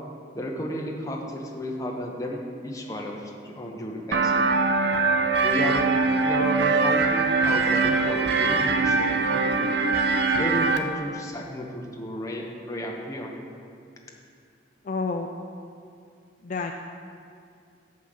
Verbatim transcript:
The recovery helicopters will have a dedicated each one of on duty passing. We are we are hoping our medical radiation recovery. The helicopters signal to re- reappear. Oh, that